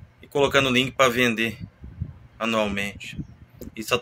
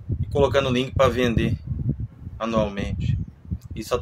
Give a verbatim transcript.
e colocando o link para vender anualmente. Isso